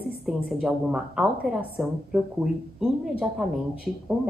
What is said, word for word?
existência de alguma alteração, procure imediatamente um médico.